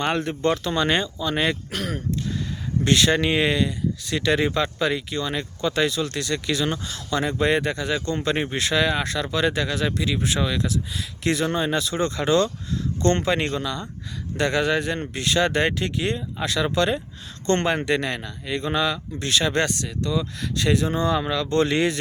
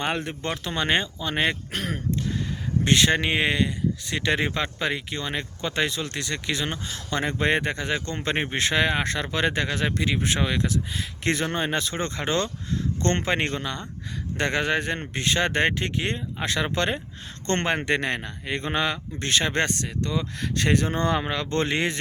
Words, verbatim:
মালদ্বীপ বর্তমানে অনেক ভিসা নিয়ে সিটারি পাটপারি কি অনেক কথাই চলতেছে। কি জন্য অনেক ভাইয়ে দেখা যায় কোম্পানির বিষয়ে আসার পরে দেখা যায় ফ্রি ভিসা হয়ে গেছে। কী জন্য এনা ছোটোখাটো কোম্পানিগুনা দেখা যায় যে ভিসা দেয় ঠিকই, আসার পরে কোম্পানিতে নেয় না, এইগুলা ভিসা বেচছে। তো সেই জন্য আমরা বলি